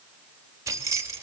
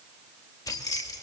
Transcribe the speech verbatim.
(no speech)